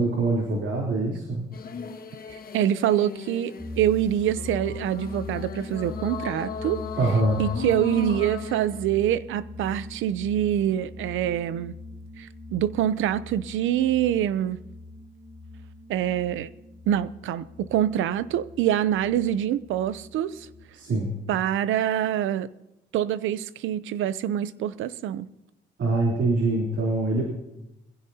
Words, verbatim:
Como advogada, é isso? Ele falou que eu iria ser a advogada para fazer o contrato uhum. e que eu iria fazer a parte de, é, do contrato de... É, não, calma. O contrato e a análise de impostos Sim. para toda vez que tivesse uma exportação. Ah, entendi. Então, ele